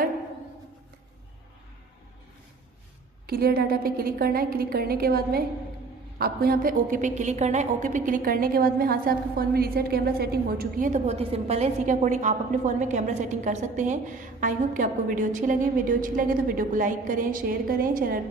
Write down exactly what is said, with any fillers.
Clear data पे click करना है। क्लिक करने के बाद में आपको यहाँ पे ओके पे क्लिक करना है। ओके पे क्लिक करने के बाद में यहाँ से आपके फ़ोन में रीसेट कैमरा सेटिंग हो चुकी है। तो बहुत ही सिंपल है, इसी के अकॉर्डिंग आप अपने फ़ोन में कैमरा सेटिंग कर सकते हैं। आई होप कि आपको वीडियो अच्छी लगे। वीडियो अच्छी लगे तो वीडियो को लाइक करें, शेयर करें, चैनल